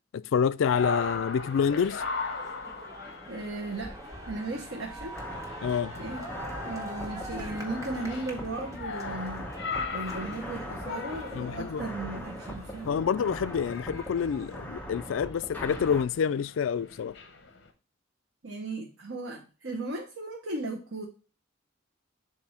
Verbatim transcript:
اتفرجت على بيكي بلايندرز؟ آه لا، انا ماليش في الاكشن. اه. يعني في- ممكن اميل للرعب وال- والغموض انا والاثاره بحب اكتر من الاكشن، هو انا فاهم. برضه بحب يعني بحب كل ال- الفئات، بس الحاجات الرومانسيه ماليش فيها قوي بصراحه. يعني هو الرومانسي ممكن لو